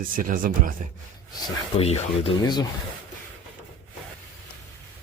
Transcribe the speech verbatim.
Ціля забрати. Все, поїхали донизу.